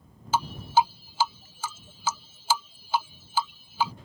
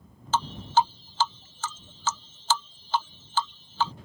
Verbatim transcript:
(no speech)